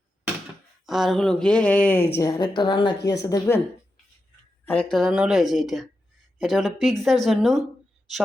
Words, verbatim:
আর হলো গিয়ে এই যে আরেকটা রান্না কী আছে দেখবেন, আরেকটা রান্না হলো এই যে এটা এটা হলো পিৎজার জন্য